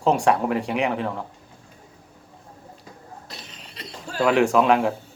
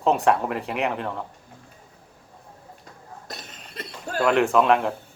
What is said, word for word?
โครงสร้างมันเป็นแข็งแรงนะพี่น้องเนาะแต่ว่าหรือสองหลังก็